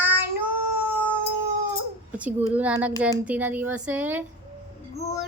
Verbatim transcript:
પછી ગુરુ નાનક જયંતિના દિવસે